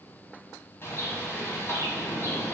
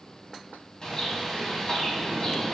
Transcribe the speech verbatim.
(no speech)